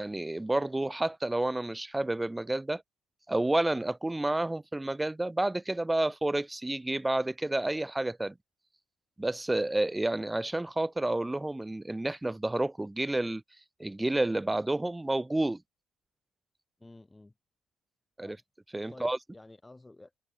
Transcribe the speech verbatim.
يعني برضه حتى لو أنا مش حابب المجال ده، أولًا أكون معاهم في المجال ده، بعد كده بقى forex ييجي، بعد كده أي حاجة تانية. بس آآ يعني عشان خاطر أقول لهم إن إن إحنا في ضهركم، الجيل ال الجيل اللي بعدهم موجود. إمم، إمم. عرفت فهمت طيب قصدي؟ يعني أقصد